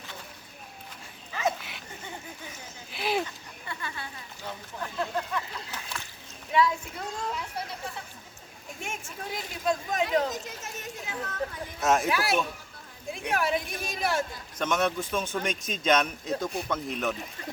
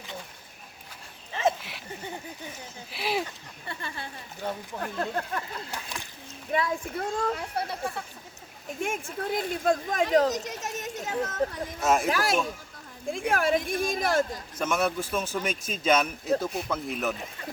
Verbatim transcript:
Grabe po hindi. Grabe siguro. Igig, siguro yung libag mo, ano? Ah, ito po. Sa mga gustong sumeksi dyan, ito po pang hilod.